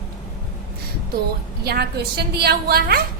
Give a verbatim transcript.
तो यहाँ क्वेश्चन दिया हुआ है